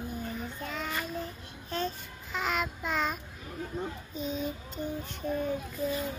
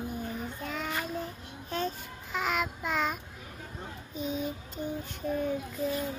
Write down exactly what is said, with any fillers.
家里有爸爸，一定是个